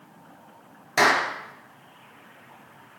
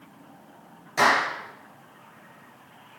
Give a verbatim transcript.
(no speech)